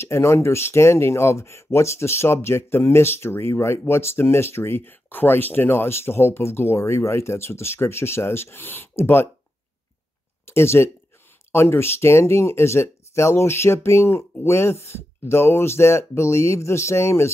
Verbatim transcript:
an understanding of what's the subject, the mystery, right? What's the mystery? Christ in us, the hope of glory, right? That's what the scripture says. But is it understanding? Is it fellowshipping with those that believe the same? Is